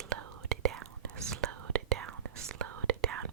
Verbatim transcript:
slowed down, slowed down, slowed down.